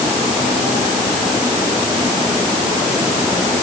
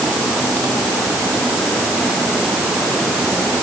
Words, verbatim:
(no speech)